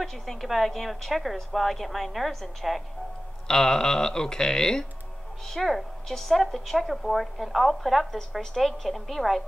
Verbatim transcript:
What you think about a game of checkers while I get my nerves in check? Uh, okay. Sure. Just set up the checkerboard and I'll put up this first aid kit and be right